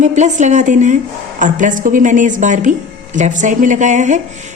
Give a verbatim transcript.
में प्लस लगा देना है और प्लस को भी मैंने इस बार भी लेफ्ट साइड में लगाया है।